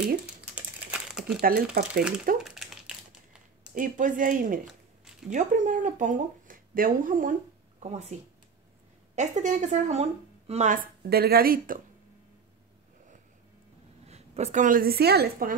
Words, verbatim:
a quitarle el papelito. Y pues de ahí, miren, yo primero le pongo de un jamón como así. Este tiene que ser el jamón más delgadito. Pues como les decía, les ponemos